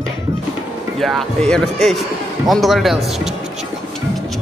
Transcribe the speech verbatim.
Yeah, এই অন্ধকারে dance